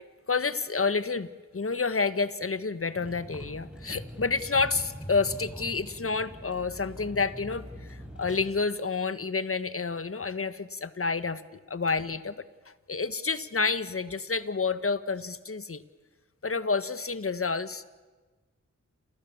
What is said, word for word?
because it's a little, you know, your hair gets a little wet on that area, but it's not uh, sticky. It's not uh, something that, you know, uh, lingers on even when, uh, you know, I mean, if it's applied after a while later. But it's just nice, like just like water consistency. But I've also seen results.